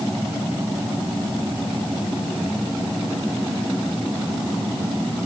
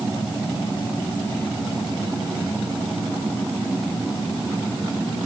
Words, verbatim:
(no speech)